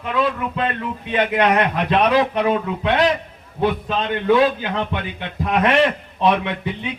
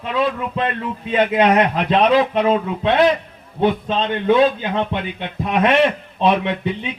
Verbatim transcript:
करोड़ रुपए लूट लिया गया है, हजारों करोड़ रुपए। वो सारे लोग यहाँ पर इकट्ठा है और मैं दिल्ली